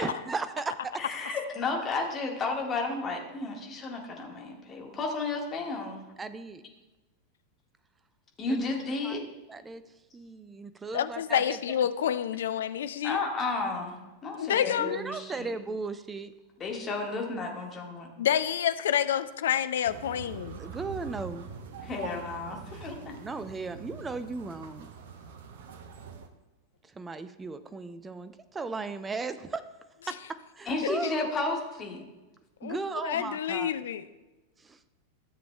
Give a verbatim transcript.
No, I just thought about it. I'm like, damn, she shouldn't have got a man pay. Post on your spam. I did. You just did? I did. I'm just say if you a queen, join this shit. Uh-uh. Don't say, they gonna, don't say that bullshit. They sure enough not gonna join. They is, cause they gonna claim they a queen. Good, no. Hell no. No, hell. You know you wrong. Come on, if you a queen, join. Get your lame ass. And she just posted it. Good. Oh I deleted it.